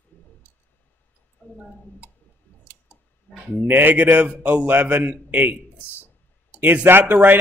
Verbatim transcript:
Negative eleven eighths. Is that the right